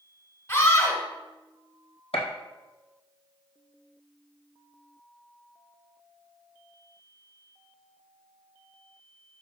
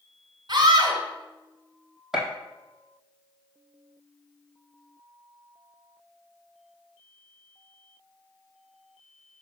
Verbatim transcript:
(no speech)